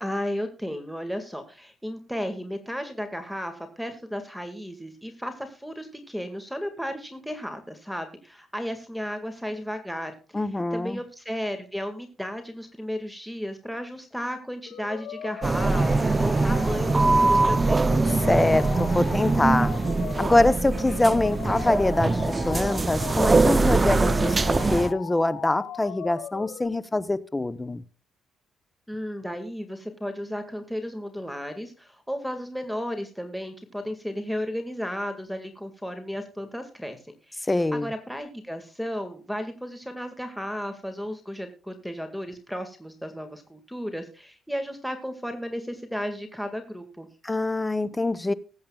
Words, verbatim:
Ah, eu tenho, olha só. Enterre metade da garrafa perto das raízes e faça furos pequenos só na parte enterrada, sabe? Aí assim a água sai devagar. Também Uhum. observe a umidade nos primeiros dias para ajustar a quantidade de garrafas ou o tamanho dos furos também. Certo, vou tentar. Agora, se eu quiser aumentar a variedade de plantas, como é que eu organizo os canteiro ou adapto a irrigação sem refazer tudo? Hum, daí você pode usar canteiros modulares ou vasos menores também, que podem ser reorganizados ali conforme as plantas crescem. Sei. Agora, para irrigação, vale posicionar as garrafas ou os goje- gotejadores próximos das novas culturas e ajustar conforme a necessidade de cada grupo. Ah, entendi.